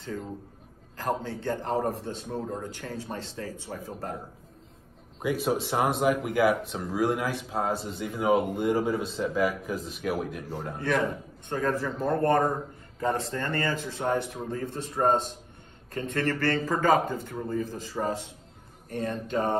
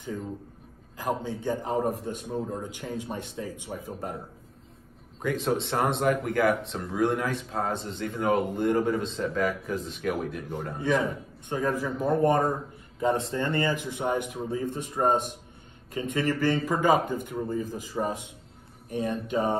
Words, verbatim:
to help me get out of this mood or to change my state so I feel better. Great. So it sounds like we got some really nice positives, even though a little bit of a setback because the scale weight didn't go down. Yeah. So I got to drink more water, got to stay on the exercise to relieve the stress, continue being productive to relieve the stress, and uh,